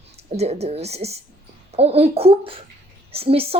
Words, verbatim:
de, de, on, on coupe, mais sans